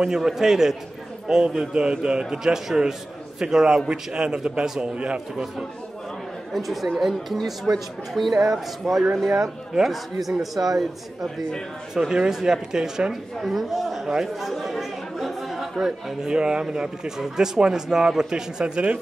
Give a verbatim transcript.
When you rotate it, all the, the, the, the gestures figure out which end of the bezel you have to go through. Interesting. And can you switch between apps while you're in the app? Yeah. Just using the sides of the... So here is the application, mm-hmm. right? Great. And here I am in the application. This one is not rotation sensitive.